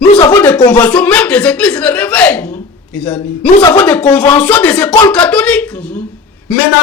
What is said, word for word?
Nous avons des conventions, même des églises de réveil. Mm-hmm. Nous avons des conventions des écoles catholiques. Mm-hmm. Mais